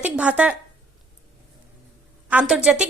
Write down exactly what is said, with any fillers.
ভাতা আন্তর্জাতিক